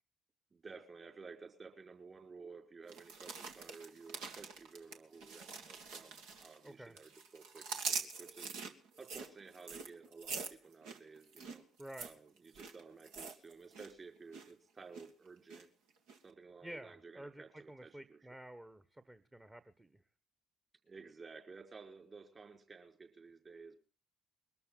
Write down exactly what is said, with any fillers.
Definitely. I feel like that's definitely number one rule. If you have any questions about a review, especially if you don't know who that comes from, um, you okay. should never just go click things, which is unfortunately how they get a lot of people nowadays, you know. Right. Um, you just automatically assume, especially if you're, it's titled urgent, something along yeah, those lines. You're urgent, click on this link sure. now or something's going to happen to you. Exactly. That's how the, those common scams get to these days.